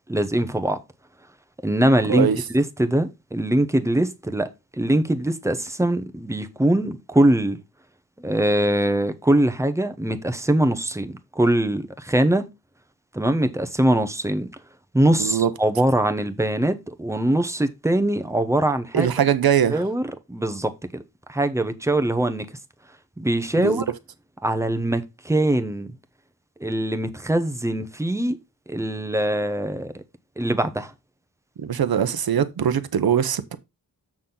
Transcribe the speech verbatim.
لازقين في بعض. انما اللينكد كويس. ليست ده، اللينكد ليست لا، اللينكد ليست اساسا بيكون كل آه كل حاجة متقسمة نصين، كل خانة تمام متقسمة نصين، نص بالظبط. عبارة عن البيانات والنص التاني عبارة عن حاجة الحاجة الجاية. بتشاور، بالظبط كده، حاجة بتشاور اللي هو النكست، بيشاور بالظبط. على المكان اللي متخزن فيه ال- اللي بعدها. يا باشا ده أساسيات بروجكت الأو إس